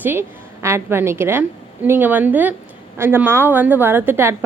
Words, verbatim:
Add பண்ணிக்கிறேன். நீங்கள் வந்து அந்த மாவு வந்து வறுத்துட்டு ஆட்